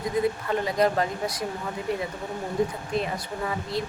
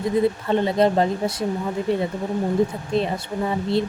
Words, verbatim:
যদি ভালো লাগে। আর বাড়ির পাশে মহাদেবের এত বড় মন্দির থাকতে আসবো না। আর বিয়ের